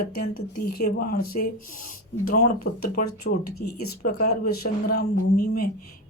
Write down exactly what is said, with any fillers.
अत्यंत तीखे बाण से द्रोणपुत्र पर चोट की। इस प्रकार वे संग्राम भूमि में